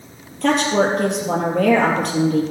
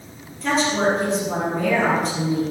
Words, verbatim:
Touch work gives one a rare opportunity